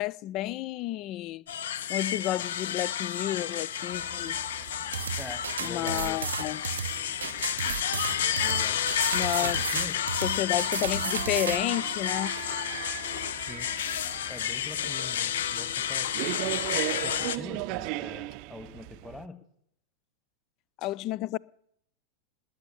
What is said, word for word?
Parece bem um episódio de Black Mirror, assim, de é, uma, uma sociedade totalmente diferente, né? Sim, é bem Black Mirror. A última temporada? A última temporada